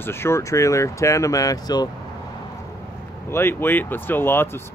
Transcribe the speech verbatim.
It's a short trailer, tandem axle, lightweight but still lots of space.